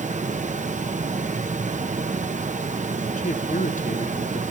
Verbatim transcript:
Irritated.